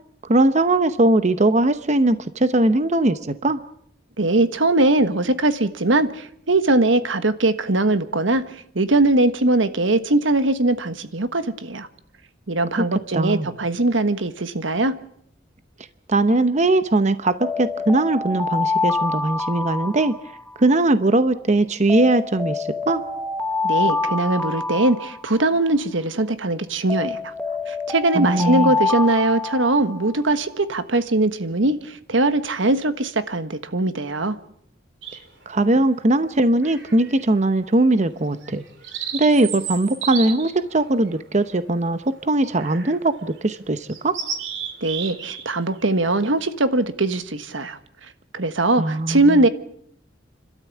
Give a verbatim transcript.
그런 상황에서 리더가 할 수 있는 구체적인 행동이 있을까? 네, 처음엔 어색할 수 있지만 회의 전에 가볍게 근황을 묻거나 의견을 낸 팀원에게 칭찬을 해주는 방식이 효과적이에요. 이런 방법 중에 더 그렇겠다. 관심 가는 게 있으신가요? 나는 회의 전에 가볍게 근황을 묻는 방식에 좀 더 관심이 가는데, 근황을 물어볼 때 주의해야 할 점이 있을까? 네, 근황을 물을 땐 부담 없는 주제를 선택하는 게 중요해요. 최근에 맛있는 거 맞네. 드셨나요?처럼 모두가 쉽게 답할 수 있는 질문이 대화를 자연스럽게 시작하는 데 도움이 돼요. 가벼운 근황 질문이 분위기 전환에 도움이 될 것 같아. 근데 이걸 반복하면 형식적으로 느껴지거나 소통이 잘 안 된다고 느낄 수도 있을까? 네, 반복되면 형식적으로 느껴질 수 있어요. 그래서 질문 아,